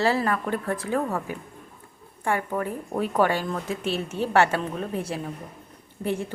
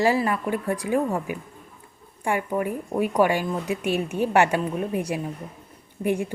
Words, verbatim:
লাল না করে ভাজলেও হবে। তারপরে ওই কড়াইয়ের মধ্যে তেল দিয়ে বাদামগুলো ভেজে নেব। ভেজে